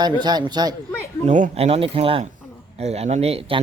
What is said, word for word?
ไม่ใช่ไม่ใช่หนูไอ้น็อตนี่ข้างล่างเออไอ้น็อตนี่จาน